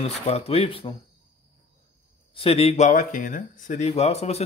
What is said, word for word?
menos quatro y seria igual a quem, né? Seria igual, só você